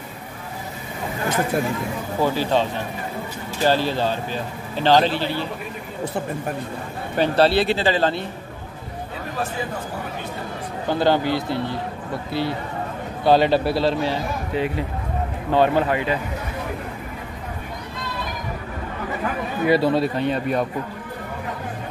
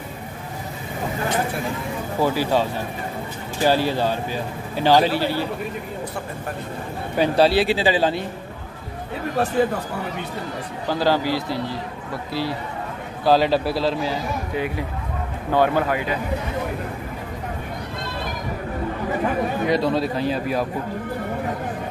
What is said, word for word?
Forty thousand चाली हज़ार रुपया। नाल वाली जी पैंताली है। कितने धड़े लानी? पंद्रह बीस दिन जी। बकरी काले डब्बे कलर में है, देख लें, नॉर्मल हाइट है। ये दोनों दिखाइए अभी आपको।